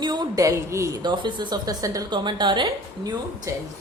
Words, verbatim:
New Delhi. The offices of the central government are in New Delhi.